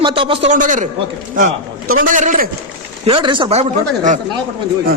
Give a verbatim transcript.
ಮತ್ತೆ ವಾಪಸ್ ತಗೊಂಡೋಗ್ರಿ ತಗೊಂಡೋಗ್ರಿ ಹೇಳ್ರಿ ಹೇಳ್ರಿ ಸರ್ ಬಾಯ್ಬಿಟ್ಟು